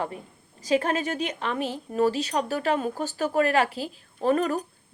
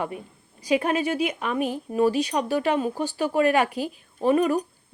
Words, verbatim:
হবে। সেখানে যদি আমি নদী শব্দটা মুখস্থ করে রাখি, অনুরূপ